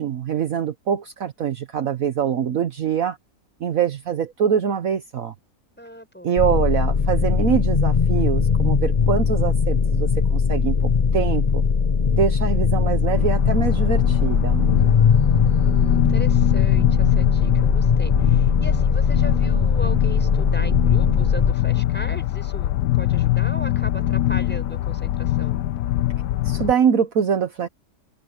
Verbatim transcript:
Ótimo, revisando poucos cartões de cada vez ao longo do dia, em vez de fazer tudo de uma vez só. Ah, E boa. olha, fazer mini desafios, como ver quantos acertos você consegue em pouco tempo, deixa a revisão mais leve e até mais divertida. Hum, interessante essa dica, eu gostei. E assim, você já viu alguém estudar em grupo usando flashcards? Isso pode ajudar ou acaba atrapalhando a concentração? Estudar em grupo usando